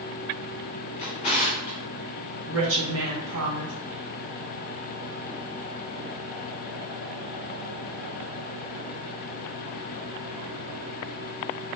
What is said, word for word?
Wretched man promised.